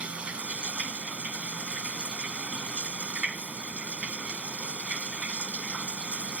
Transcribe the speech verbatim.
(no speech)